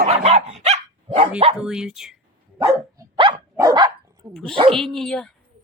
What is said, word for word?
квітують. Пушкінія.